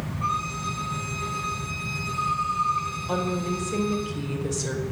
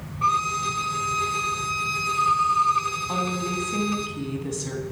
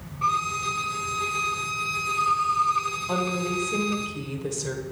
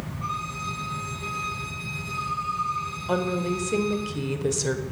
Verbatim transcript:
On releasing the key, the circuit